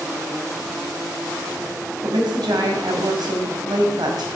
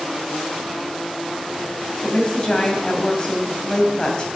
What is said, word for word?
Here's the giant that works with low cut.